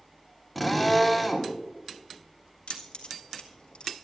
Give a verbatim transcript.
(no speech)